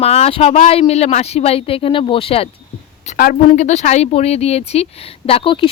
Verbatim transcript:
মা সবাই মিলে মাসি বাড়িতে এখানে বসে আছে। আর বোনকে তো শাড়ি পরিয়ে দিয়েছি। দেখো কি